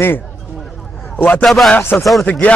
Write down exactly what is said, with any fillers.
وقتها بقى هيحصل ثوره الجياع.